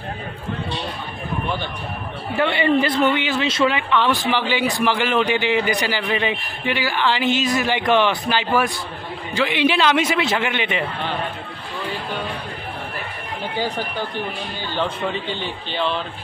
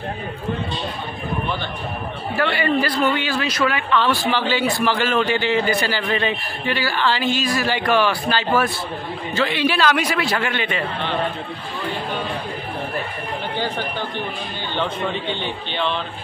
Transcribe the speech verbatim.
In this movie, he's been shown like arms smuggling, smuggle होते थे, this and everything, and he's like uh, snipers, जो Indian army से भी झगड़ लेते हैं. तो एक मैं कह सकता हूँ कि उन्होंने लव स्टोरी के लिए किया और